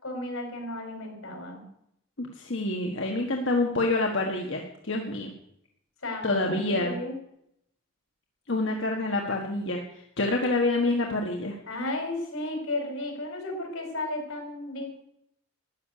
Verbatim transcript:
comida que no alimentaba. Sí, a mí me encantaba un pollo a la parrilla, Dios mío, todavía. Samú. Una carne a la parrilla. Yo creo que la vida mía es la parrilla. Ay, sí, qué rico. No sé por qué sale tan